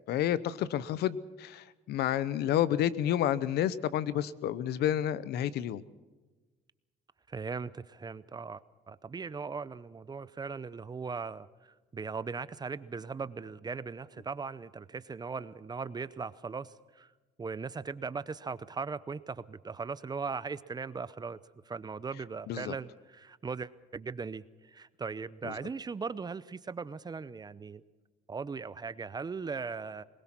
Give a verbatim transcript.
فهي طاقتي بتنخفض مع اللي هو بداية اليوم عند الناس، طبعًا دي بس بتبقى بالنسبة لي أنا نهاية اليوم. فهمت، فهمت آه. طبيعي اللي هو آه، لمّا الموضوع فعلًا اللي هو بي هو بينعكس عليك بسبب الجانب النفسي طبعًا، أنت بتحس إن هو ال النهار بيطلع خلاص، والناس هتبدأ بقى تصحى وتتحرك، وأنت ف بيبقى خلاص اللي هو عايز تنام بقى خلاص، فالموضوع بيبقى فعلًا بالضبط، مُزعج جدًا ليك. طيب عايزين بالضبط. نشوف برضه هل في سبب مثلًا يعني عضوي أو حاجة، هل